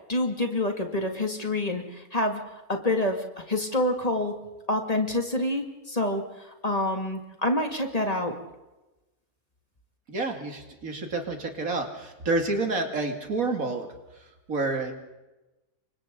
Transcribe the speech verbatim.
do give you like a bit of history and have a bit of historical authenticity. So um, I might check that out. Yeah, you should you should definitely check it out. There's even a, a tour mode where